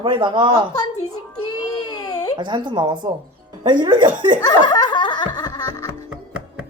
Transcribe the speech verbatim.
빨리 나가. 막판 뒤집기. 아직 한 턴 남았어. 아 이런 게 어디야.